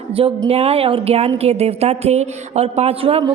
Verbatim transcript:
जो न्याय और ज्ञान के देवता थे। और पांचवा